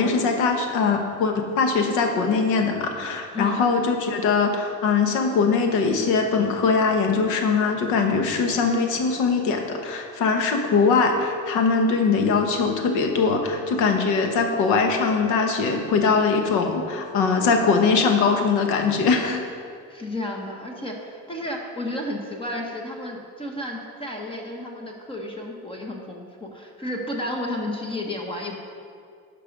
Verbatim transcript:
是在大学呃，我大学是在国内念的嘛，然后就觉得，嗯，像国内的一些本科呀、研究生啊，就感觉是相对轻松一点的，反而是国外他们对你的要求特别多，就感觉在国外上大学回到了一种呃在国内上高中的感觉。是这样的，而且，但是我觉得很奇怪的是，他们就算再累，但是他们的课余生活也很丰富，就是不耽误他们去夜店玩，也